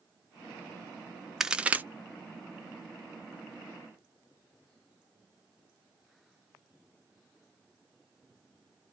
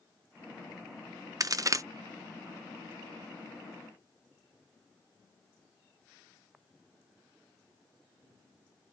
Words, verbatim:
(no speech)